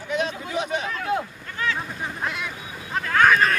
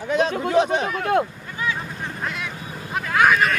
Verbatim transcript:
Agak jangan tuju asa.